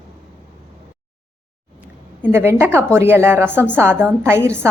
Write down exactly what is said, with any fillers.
இந்த வெண்டைக்காய் பொரியலை ரசம் சாதம், தயிர் சாதம்